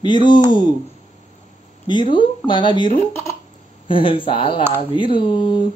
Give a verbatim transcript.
Biru. Biru? Mana biru? Salah, biru.